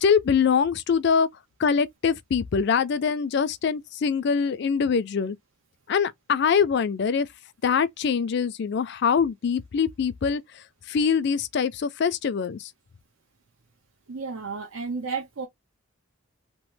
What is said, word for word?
still belongs to the collective people rather than just a single individual. And I wonder if that changes, you know, how deeply people feel these types of festivals. Yeah, and that